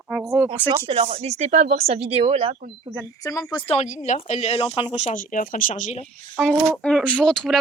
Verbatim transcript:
En gros, pour ceux qui alors n'hésitez pas à voir sa vidéo là, qu'on vient seulement de poster en ligne là, elle, elle est en train de recharger, elle est en train de charger là. En gros, on, je vous retrouve là.